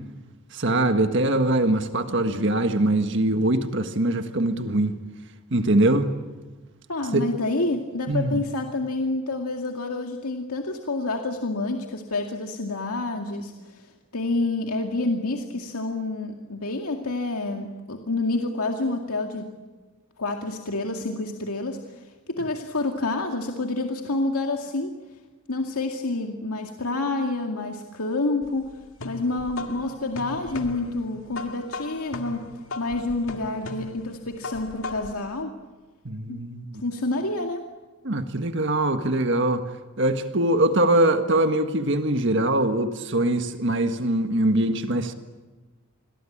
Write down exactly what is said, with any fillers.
sabe? Até vai, umas quatro horas de viagem, mas de oito para cima já fica muito ruim, entendeu? Ah, Cê... mas daí dá para pensar também, talvez agora hoje tem tantas pousadas românticas perto das cidades, tem Airbnbs que são bem até no nível quase de um hotel de quatro estrelas, cinco estrelas, que talvez se for o caso, você poderia buscar um lugar assim, não sei se mais praia, mais campo, mas uma, uma hospedagem muito convidativa, mais de um lugar de introspecção para o casal, funcionaria, né? Ah, que legal, que legal. É, tipo, eu tava, tava meio que vendo em geral opções mais um, um ambiente mais